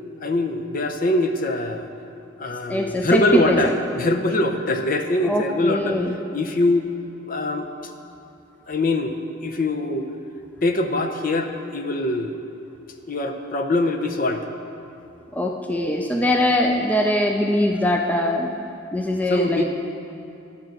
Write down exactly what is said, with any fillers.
I mean, they are saying it's a It's uh, a herbal water. scientific. Herbal water. They are saying it's herbal water. Okay. If you, um, I mean, if you take a bath here, you will, your problem will be solved. Okay. So there are there are belief that uh, this is a Some like